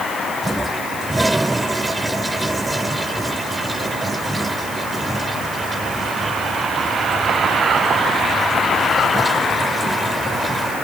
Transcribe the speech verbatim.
(no speech)